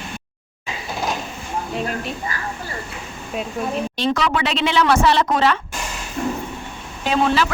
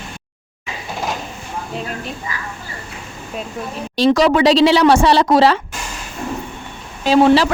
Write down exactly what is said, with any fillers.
ఇంకో బుడ్డ గిన్నెల మసాలా కూర మేము ఉన్నప్పుడు